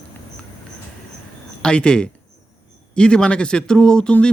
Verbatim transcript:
అయితే ఇది మనకి శత్రువు అవుతుంది,